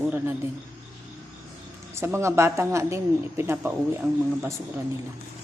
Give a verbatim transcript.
Basura na din. Sa mga bata nga din, pinapauwi ang mga basura nila.